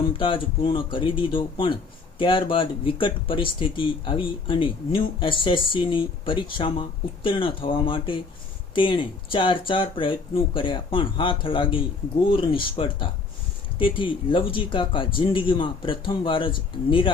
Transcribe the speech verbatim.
રમતા જ પૂર્ણ કરી દીધો, પણ ત્યારબાદ વિકટ પરિસ્થિતિ આવી અને ન્યૂ એસએસસીની પરીક્ષામાં ઉત્તીર્ણ થવા માટે તેણે ચાર ચાર પ્રયત્નો કર્યા, પણ હાથ લાગી ઘોર નિષ્ફળતા. તેથી લવજી કાકા જિંદગીમાં પ્રથમવાર જ નિરાશ